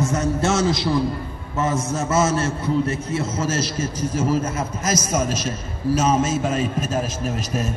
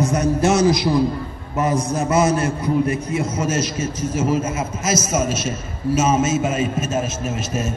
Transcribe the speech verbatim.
زندانشون با زبان کودکی خودش که چیز حدود هفت هشت سالشه نامه‌ای برای پدرش نوشته